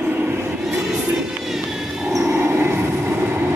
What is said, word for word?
(no speech)